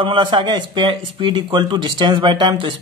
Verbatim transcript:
formula से आ गया speed equal to distance by time, तो